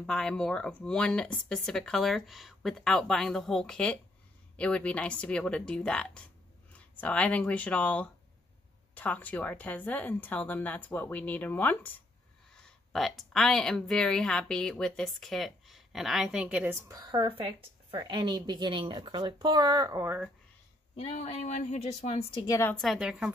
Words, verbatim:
buy more of one specific color without buying the whole kit, it would be nice to be able to do that. So I think we should all talk to Arteza and tell them that's what we need and want. But I am very happy with this kit, and I think it is perfect for any beginning acrylic pourer, or, you know, anyone who just wants to get outside their comfort